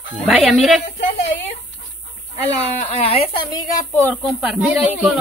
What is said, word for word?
Vaya, mire. A, la, a esa amiga por compartir ahí con los